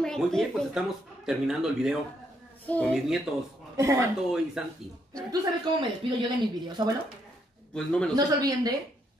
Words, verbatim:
Muy bien, pues estamos terminando el video sí. con mis nietos, Pato y Santi. ¿Tú sabes cómo me despido yo de mis videos, abuelo? Pues no me lo sé. No se olviden de